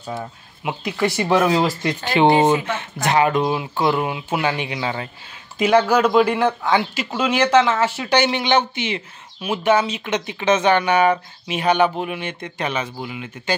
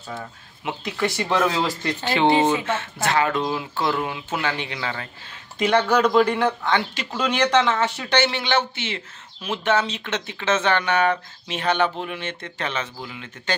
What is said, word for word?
मग ती कशी बरं व्यवस्थित ठेवून झाडून करून पुन्हा निघणार आहे. तिला गडबडीनं आणि तिकडून येताना अशी टायमिंग लावती मुद्दाम इकडं तिकडं जाणार. मी ह्याला बोलून येते त्यालाच बोलून येते.